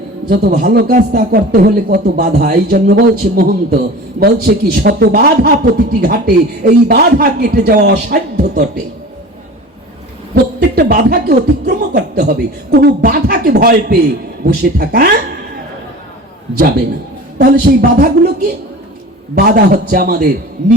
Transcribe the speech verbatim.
যত ভালো কাজ তা করতে হলে কত বাধা। এই জন্য বলছে মহন্ত, বলছে কি শত বাধা প্রতিটি ঘাটে, এই বাধা কেটে যাওয়া অসাধ্য তটে। প্রত্যেকটা বাধাকে অতিক্রম করতে হবে, কোনো বাধাকে ভয় পেয়ে বসে থাকা যাবে না। তাহলে সেই বাধাগুলো কি? বাধা হচ্ছে আমাদের